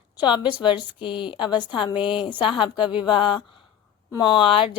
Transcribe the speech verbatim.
चौबीस वर्ष की अवस्था में साहब का विवाह मौआर